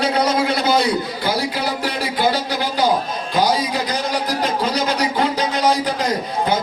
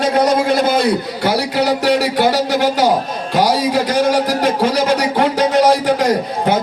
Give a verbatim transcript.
വളവുകളുമായി കളിക്കളം തേടി കടന്നു വന്ന കായിക കേരളത്തിന്റെ കുലപതി കൂട്ടങ്ങളായി തന്നെ